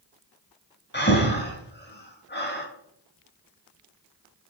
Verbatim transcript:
(no speech)